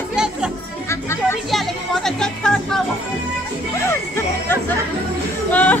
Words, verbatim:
चोरी किया लेकिन बहुत अच्छा था था वो।